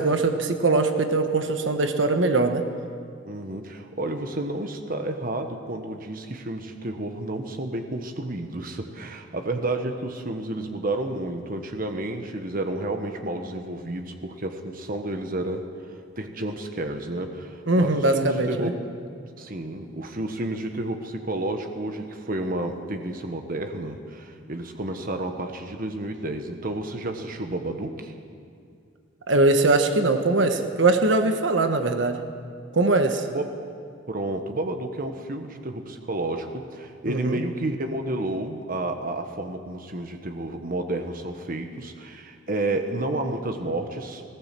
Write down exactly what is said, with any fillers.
gosta do psicológico porque tem uma construção da história melhor, né? Uhum. Olha, você não está errado quando diz que filmes de terror não são bem construídos. A verdade é que os filmes eles mudaram muito. Antigamente eles eram realmente mal desenvolvidos porque a função deles era ter jump scares, né? Uhum, basicamente, terror, né? Sim, os filmes de terror psicológico hoje, que foi uma tendência moderna, eles começaram a partir de dois mil e dez. Então você já assistiu Babadook? Esse eu acho que não. Como é esse? Eu acho que eu já ouvi falar, na verdade. Como é esse? Pronto, o Babadook é um filme de terror psicológico. Ele uhum. meio que remodelou a, a forma como os filmes de terror modernos são feitos. É, não há muitas mortes.